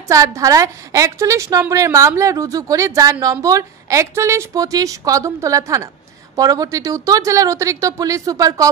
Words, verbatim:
চার ধারায় একচল্লিশ নম্বরের মামলা রুজু করে যার নম্বর একচল্লিশ পঁচিশ কদমতলা থানা। পরবর্তীতে উত্তর জেলার অতিরিক্ত পুলিশ সুপার